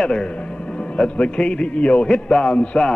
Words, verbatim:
That's the K T E O hit down sound.